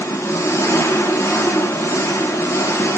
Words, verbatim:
(no speech)